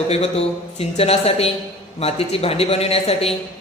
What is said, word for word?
उपयोग होतो. सिंचनासाठी, मातीची भांडी बनवण्यासाठी,